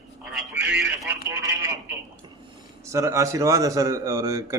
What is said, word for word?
और अपने भी रेफर तोड़ रहे हो आप तो। सर आशीर्वाद है सर और